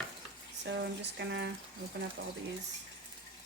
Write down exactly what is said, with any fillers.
So I'm just gonna open up all these